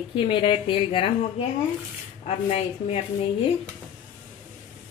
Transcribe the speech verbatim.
देखिए मेरा तेल गरम हो गया है। अब मैं इसमें अपने ये